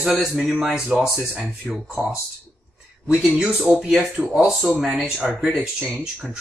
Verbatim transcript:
as well as minimize losses and fuel cost. We can use O P F to also manage our grid exchange, control